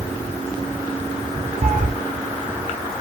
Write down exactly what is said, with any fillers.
(no speech)